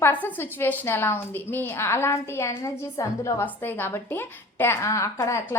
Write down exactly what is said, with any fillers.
person situation ఎలా ఉంది, మీ అలాంటి ఎనర్జీస్ అందులో వస్తాయి కాబట్టి అక్కడ